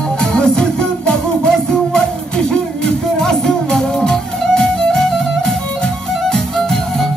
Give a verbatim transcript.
(no speech)